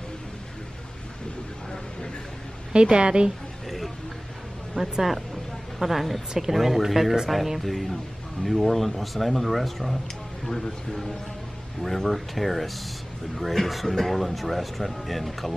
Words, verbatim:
Hey, Daddy. Hey. What's up? Hold on, it's taking well, a minute to focus on you. The New Orleans, what's the name of the restaurant? River Terrace. River Terrace, the greatest New Orleans restaurant in Columbia.